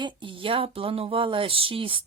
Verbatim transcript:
Я планувала шість